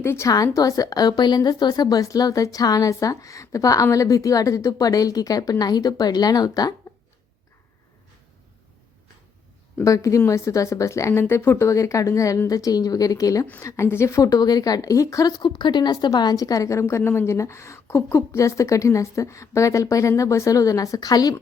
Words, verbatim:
ते छान तो असं पहिल्यांदाच तो असा बसला होता छान असा. तर पहा आम्हाला भीती वाटत होती तो पडेल की काय, पण नाही, तो पडला नव्हता. बघ किती मस्त तो असं बसला. आणि नंतर फोटो वगैरे काढून झाल्यानंतर चेंज वगैरे केलं आणि त्याचे फोटो वगैरे काढ. हे खरंच खूप कठीण असतं बाळांचे कार्यक्रम करणं, म्हणजे ना खूप खूप जास्त कठीण असतं. बघा त्याला पहिल्यांदा बसवलं होतं ना असं खाली